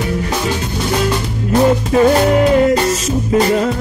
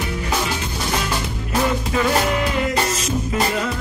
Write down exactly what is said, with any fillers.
Yo te supe dar